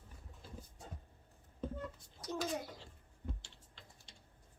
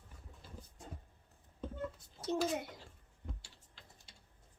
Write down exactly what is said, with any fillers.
친구들